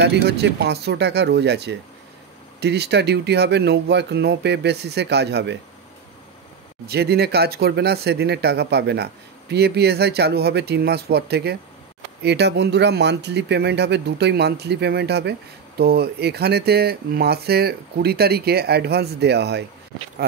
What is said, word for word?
Salary হচ্ছে পাঁচশো টাকা রোজ আছে, তিরিশটা ডিউটি হবে, নো ওয়ার্ক নো পে বেসিসে কাজ হবে। যেদিনে কাজ করবে না সেদিনে টাকা পাবে না। পিএপিএসআই চালু হবে তিন মাস পর থেকে। এটা বন্ধুরা মান্থলি পেমেন্ট হবে, দুটোই মান্থলি পেমেন্ট হবে। তো এখানেতে মাসের কুড়ি তারিখে অ্যাডভান্স দেওয়া হয়।